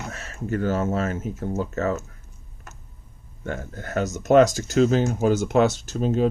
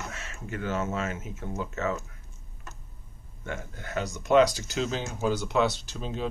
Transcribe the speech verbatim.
get it online, he can look out that it has the plastic tubing. What does the plastic tubing go